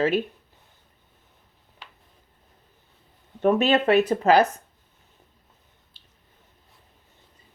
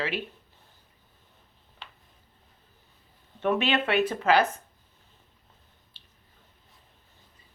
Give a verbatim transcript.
thirty. Don't be afraid to press.